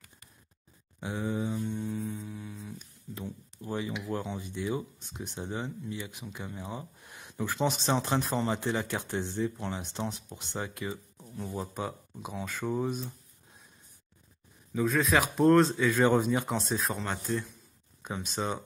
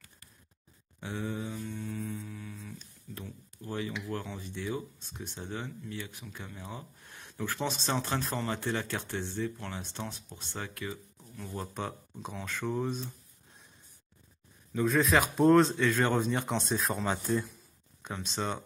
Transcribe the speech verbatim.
Euh, donc, voyons voir en vidéo ce que ça donne. Mi action caméra. Donc, je pense que c'est en train de formater la carte S D pour l'instant. C'est pour ça que on voit pas grand chose. Donc, je vais faire pause et je vais revenir quand c'est formaté. Comme ça,